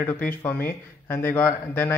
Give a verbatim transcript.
to pitch for me, and they got then I